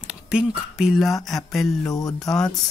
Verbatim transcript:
pink పిల్ల యాపిల్లో dots